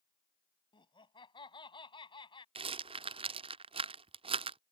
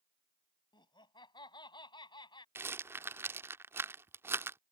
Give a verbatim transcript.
(no speech)